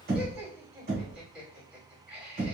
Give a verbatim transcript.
(no speech)